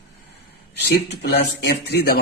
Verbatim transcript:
shift plus F three दबा